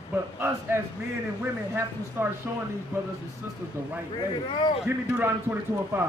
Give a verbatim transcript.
But us as men and women have to start showing these brothers and sisters the right way. Give me Deuteronomy twenty-two and five.